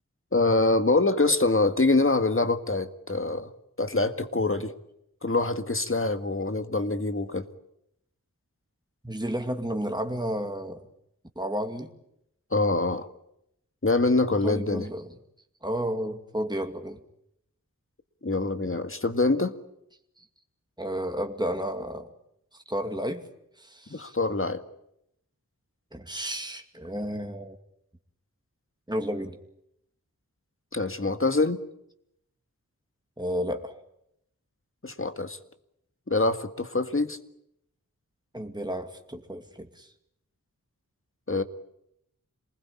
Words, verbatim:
أه بقول لك يا اسطى، ما تيجي نلعب اللعبة بتاعت أه بتاعت لعيبة الكورة دي. كل واحد يكيس لاعب ونفضل نجيبه كده. مش دي اللي احنا كنا بنلعبها مع بعض دي؟ اه اه. جاي منك ولا ايه طيب الدنيا؟ يلا. اه فاضي، يلا بينا. يلا بينا، مش تبدأ انت؟ آه، أبدأ أنا. اختار اللعيب. اختار لاعب. ماشي. آه، يلا بينا. ماشي، معتزل؟ آه لا. مش معتزل. بيلعب في التوب فايف ليجز؟ كان بيلعب في التوب فايف ليجز. أه